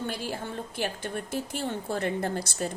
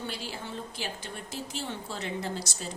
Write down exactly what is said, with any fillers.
मेरी हम लोग की एक्टिविटी थी उनको रैंडम एक्सपेरिमेंट